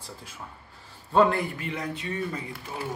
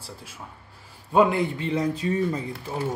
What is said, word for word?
is van. Van négy billentyű, meg itt alul